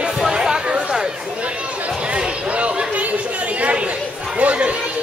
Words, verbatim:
Soccer starts.